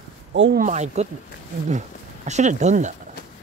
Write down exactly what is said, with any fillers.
Oh my god. I should have done that.